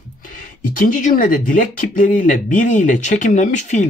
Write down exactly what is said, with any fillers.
İkinci cümlede dilek kipleriyle biriyle çekimlenmiş fiil